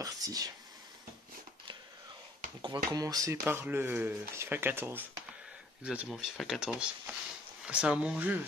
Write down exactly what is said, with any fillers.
parti. Donc on va commencer par le FIFA quatorze. Exactement, FIFA quatorze. C'est un bon jeu,